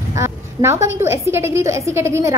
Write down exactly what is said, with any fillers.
now coming to SC category, तो SC category में